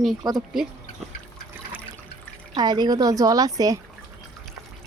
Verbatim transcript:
নি কত কি আর এদিকে তো জল আছে